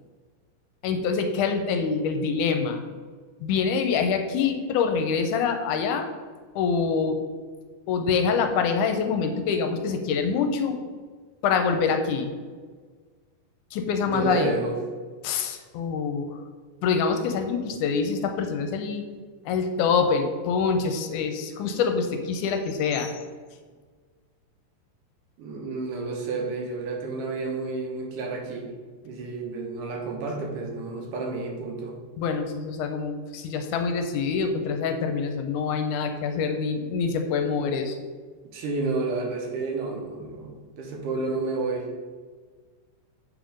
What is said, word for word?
Entonces, ahí queda el, el- el dilema. ¿Viene de viaje aquí, pero regresa a- allá? ¿O, o deja la pareja de ese momento que digamos que se quieren mucho para volver aquí? ¿Qué pesa más Yo la ahí? dejo. Uh, pero digamos que es alguien que usted dice, esta persona es el, el top, el punch, es, es justo lo que usted quisiera que sea. Mm, No lo sé, Rey, yo ya tengo una vida muy, muy clara aquí. Y si pues, no la comparte, pues no, no es para mí, punto. Bueno, eso está como, si ya está muy decidido contra esa determinación, no hay nada que hacer ni, ni se puede mover eso. Sí, no, la verdad es que no, no, no. De ese pueblo no me voy.